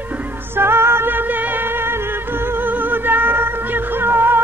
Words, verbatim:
ساده دل بودم که